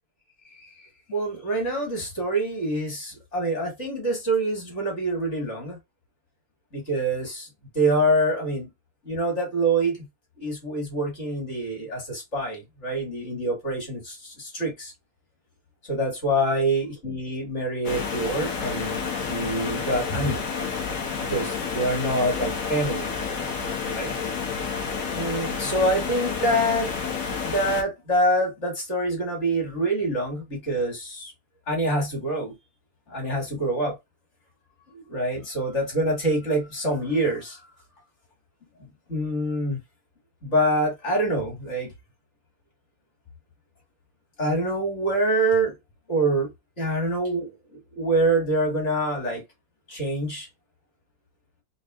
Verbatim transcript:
Well, right now the story is. I mean, I think the story is gonna be really long because they are. I mean, you know that Lloyd is is working in the as a spy, right? In the in the Operation S- Strix. So that's why he married War and he got Annie because they are not like family, right? Mm, so I think that that that that story is gonna be really long because Anya has to grow. Anya has to grow up, right? So that's gonna take like some years. Mm, but I don't know. Like I don't know where or yeah, I don't know where they're gonna like change